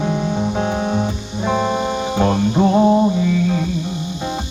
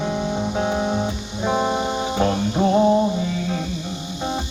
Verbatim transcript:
언동이